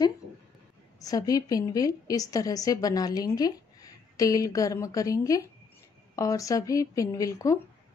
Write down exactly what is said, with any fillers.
सभी पिनव्हील इस तरह से बना लेंगे। तेल गर्म करेंगे और सभी पिनव्हील को